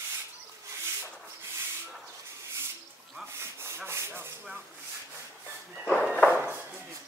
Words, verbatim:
好，来，来，不要。